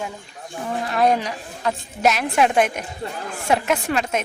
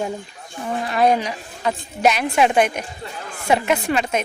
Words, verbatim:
ಆಯನ್ನ dance ಆಡ್ತಾ ಐತೆ, circus ಮಾಡ್ತಾ ಐತೆ.